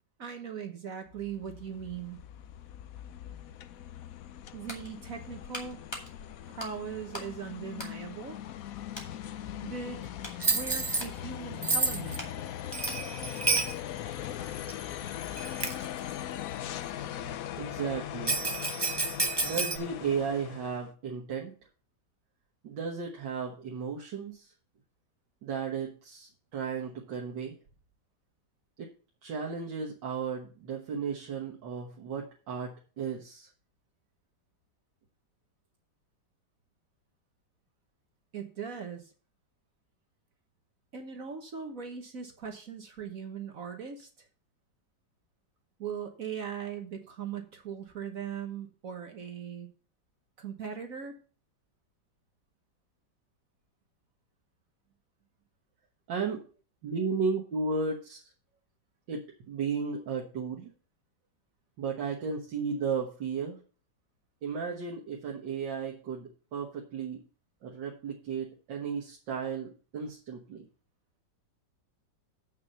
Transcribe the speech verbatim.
I know exactly what you mean. The technical prowess is undeniable, but where's the human element? Exactly. Does the A I have intent? Does it have emotions that it's trying to convey? It challenges our definition of what art is. It does. And it also raises questions for human artists. Will A I become a tool for them or a competitor? I'm leaning towards it being a tool, but I can see the fear. Imagine if an A I could perfectly replicate any style instantly.